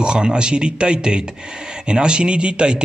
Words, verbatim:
gaan as jy die tyd het. En as jy nie die tyd